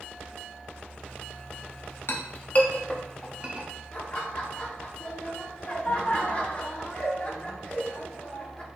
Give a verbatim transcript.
(no speech)